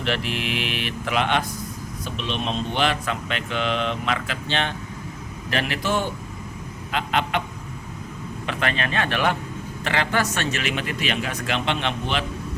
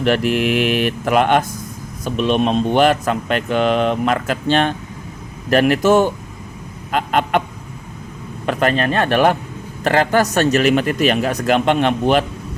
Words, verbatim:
sudah ditelaah sebelum membuat sampai ke marketnya, dan itu up, up, pertanyaannya adalah ternyata senjelimet itu ya, nggak segampang ngebuat